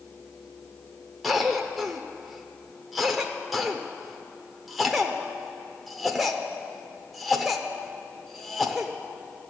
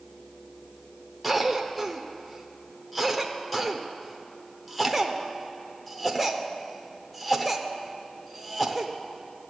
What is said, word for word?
(no speech)